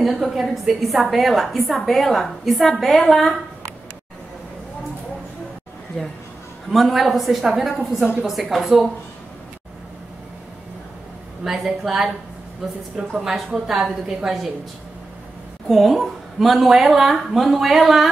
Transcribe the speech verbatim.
entendendo o que eu quero dizer? Isabela, Isabela, Isabela. Yeah. Manuela, você está vendo a confusão que você causou? Mas é claro, você se preocupa mais com o Otávio do que com a gente. Como? Manuela, Manuela.